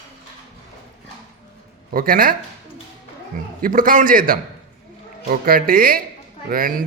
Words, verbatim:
ఓకేనా? ఇప్పుడు కౌంట్ చేద్దాం. ఒకటి, రెండు.